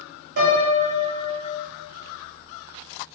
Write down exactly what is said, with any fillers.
(no speech)